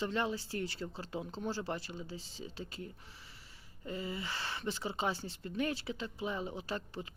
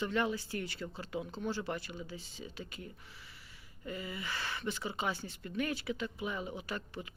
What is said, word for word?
вставляли стіючки в картонку. Може, бачили десь такі е, безкаркасні спіднички так плели. Отак от